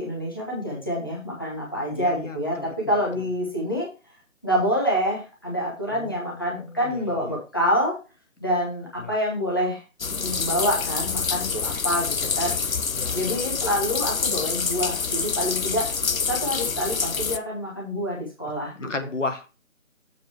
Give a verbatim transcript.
Indonesia kan jajan ya, makanan apa Iya aja iya, gitu ya. betul Tapi betul. kalau di sini nggak boleh, ada aturannya. Makan kan Iya bawa iya. bekal dan apa Iya. yang boleh dibawa kan, makan itu apa gitu kan. Iya. Jadi selalu aku bawain buah. Jadi paling tidak satu hari sekali pasti dia akan makan buah di sekolah Makan gitu. buah?